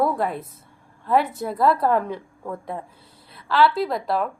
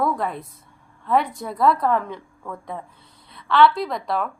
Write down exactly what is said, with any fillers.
No guys, हर जगह काम होता है। आप ही बताओ,